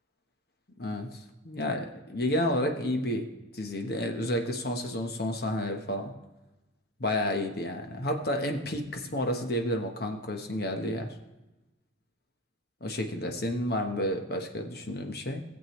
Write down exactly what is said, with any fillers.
Evet. Yani genel olarak iyi bir diziydi. Evet, özellikle son sezonun son sahneleri falan bayağı iyiydi yani. Hatta en peak kısmı orası diyebilirim, o kan koyusun geldiği yer. O şekilde. Senin var mı böyle başka düşündüğün bir şey?